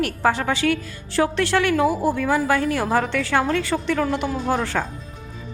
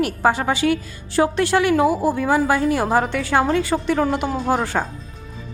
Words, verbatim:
পাশাপাশি শক্তিশালী নৌ ও বিমান বাহিনীও ভারতের সামরিক শক্তির অন্যতম ভরসা।